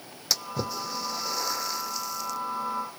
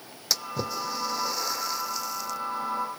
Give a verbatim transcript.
(no speech)